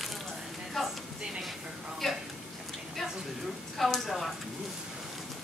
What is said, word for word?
And then they make it for crawling. Yep. Yep. Color Zilla.